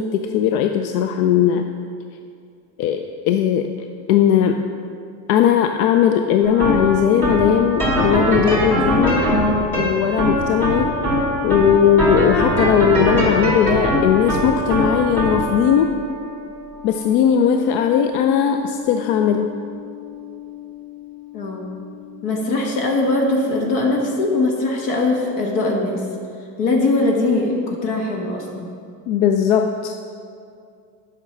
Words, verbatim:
تكتبي رأيك بصراحة إن إن أنا أعمل اللي أنا عايزاه مادام لا بيضرني ولا مجتمعي، وحتى لو اللي أنا بعمله ده الناس مجتمعيا رافضينه بس ديني موافق عليه، أنا ستيل هعمله. اه ما اسرحش قوي برضو في ارضاء نفسي، وما اسرحش قوي في ارضاء الناس، لا دي ولا دي كترها حلوه اصلا. بالظبط.